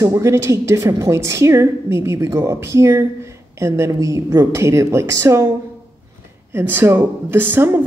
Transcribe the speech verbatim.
So we're going to take different points here. Maybe we go up here and then we rotate it like so. And so the sum of